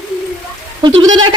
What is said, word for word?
তোর ভিতরে